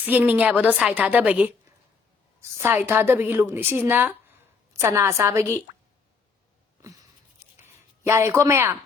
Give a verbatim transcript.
ꯌꯦꯡꯅꯤꯡꯉꯦ ꯍꯥꯏꯕꯗꯣ ꯁꯥꯏ ꯊꯥꯗꯕꯒꯤ ꯁꯥꯏ ꯊꯥꯗꯕꯒꯤ ꯂꯨꯛꯅꯤ ꯁꯤꯁꯤꯅ ꯆꯅꯥ ꯆꯥꯕꯒꯤ ꯌꯥꯔꯦꯀꯣ ꯃꯌꯥꯝ